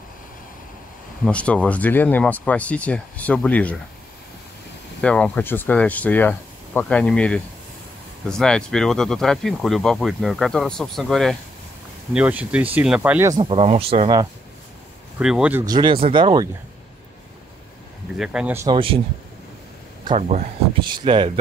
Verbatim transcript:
Ну что, вожделенный Москва-Сити все ближе. Я вам хочу сказать, что я, по крайней мере, знаю теперь вот эту тропинку любопытную, которая, собственно говоря, не очень-то и сильно полезна, потому что она приводит к железной дороге, где, конечно, очень, как бы, впечатляет.